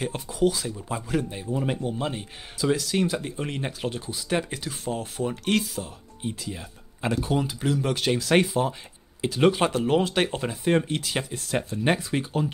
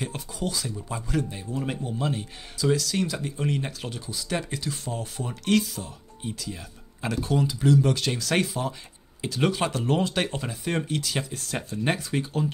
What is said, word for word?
Of course they would, why wouldn't they? They want to make more money. So it seems that the only next logical step is to file for an Ether E T F. And according to Bloomberg's James Seyffart, it looks like the launch date of an Ethereum E T F is set for next week on